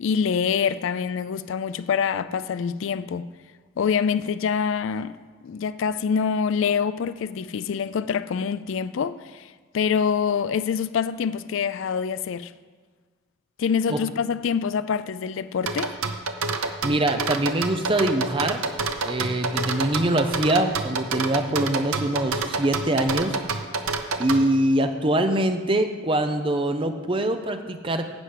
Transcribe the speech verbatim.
Y leer también me gusta mucho para pasar el tiempo. Obviamente ya, ya casi no leo porque es difícil encontrar como un tiempo, pero es de esos pasatiempos que he dejado de hacer. ¿Tienes otros Ok. pasatiempos aparte del deporte? Mira, también me gusta dibujar. Eh, desde muy niño lo hacía cuando tenía por lo menos unos siete años. Y actualmente, cuando no puedo practicar